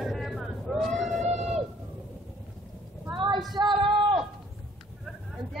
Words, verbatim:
High, Shadow! And down.